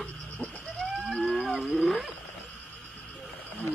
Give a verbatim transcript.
(no speech)